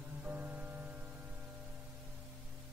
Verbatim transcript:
(no speech)